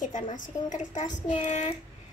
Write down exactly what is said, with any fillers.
Kita masukin kertasnya.